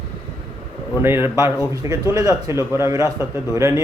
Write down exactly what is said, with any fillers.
উনি অফিস থেকে চলে যাচ্ছিল, পরে আমি রাস্তাতে ধরে নিয়ে